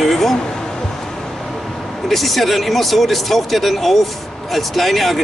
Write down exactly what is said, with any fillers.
Und es ist ja dann immer so, das taucht ja dann auf als kleine Agentur.